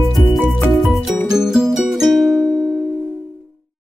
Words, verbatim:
(no speech)